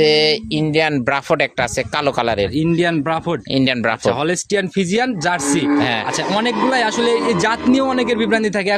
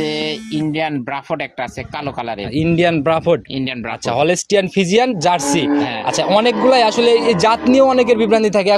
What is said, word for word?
Indian ব্রাফোর্ড একটা আছে কালো কালারের, Indian ব্রাফোর্ড, Indian ব্রাফোর্ড, Holstein Friesian jersey. আচ্ছা, অনেকগুলাই আসলে এই জাত নিয়েও অনেকের বিভ্রান্তি থাকে।